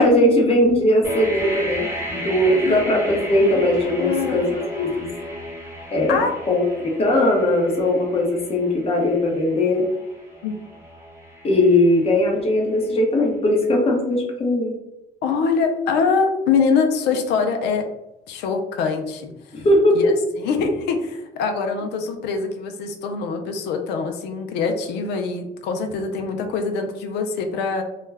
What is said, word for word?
A gente vendia C D também, do, da própria venda de músicas é, como africanas ou uma coisa assim que daria para vender. E ganhava dinheiro desse jeito também. Por isso que eu canto desde pequenininho. Olha, a menina, sua história é chocante. E assim, agora eu não tô surpresa que você se tornou uma pessoa tão assim criativa e com certeza tem muita coisa dentro de você pra